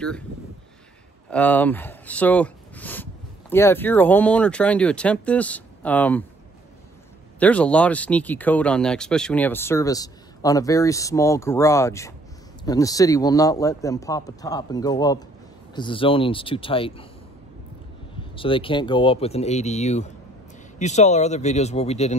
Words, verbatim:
Um, so yeah, if you're a homeowner trying to attempt this, um, there's a lot of sneaky code on that, especially when you have a service on a very small garage, and the city will not let them pop a top and go up because the zoning's too tight. So they can't go up with an A D U. You saw our other videos where we did an